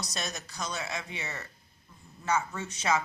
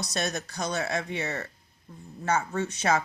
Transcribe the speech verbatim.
also the color of your, not root chakra,